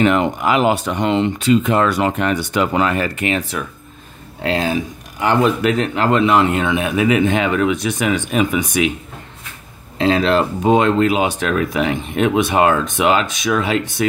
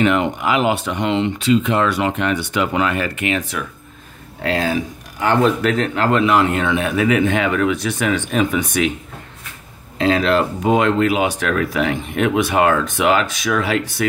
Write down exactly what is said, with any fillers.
You know, I lost a home, two cars, and all kinds of stuff when I had cancer, and I was they didn't I wasn't on the internet. They didn't have it. It was just in its infancy, and uh, boy, we lost everything. It was hard. So I'd sure hate to see